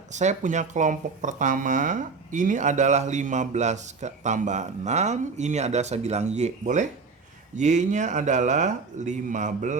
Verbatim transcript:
saya punya kelompok pertama, ini adalah lima belas tambah enam, ini ada saya bilang Y, boleh? Y-nya adalah lima belas